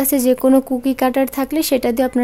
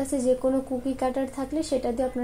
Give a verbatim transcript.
আছে যে কোনো কুকি কাটার থাকলে সেটা দিয়ে আপনারা